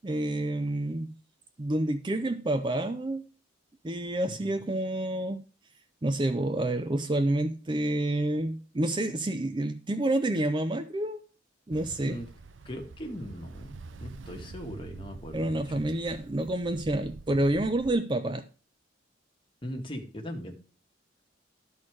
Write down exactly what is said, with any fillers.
em, donde creo que el papá eh, hacía como, no sé, po, a ver, usualmente, no sé si el tipo no tenía mamá, creo, no Mm, sé, creo que no. No estoy seguro y no me acuerdo era una mucho. familia no convencional, pero yo me acuerdo del papá. Mm, sí, yo también.